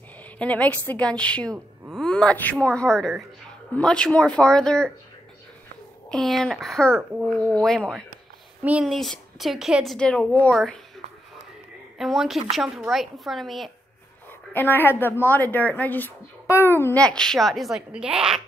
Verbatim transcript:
and it makes the gun shoot much more harder, much more farther, and hurt way more. Me and these two kids did a war, and one kid jumped right in front of me, and I had the modded dart, and I just, boom, neck shot. He's like, yak!